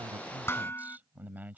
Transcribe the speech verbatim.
set up inputs on the manage